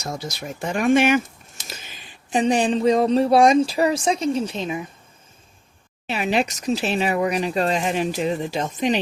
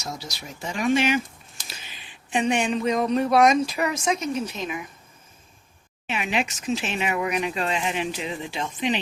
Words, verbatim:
So I'll just write that on there. And then we'll move on to our second container. Our next container, we're going to go ahead and do the Delphinium.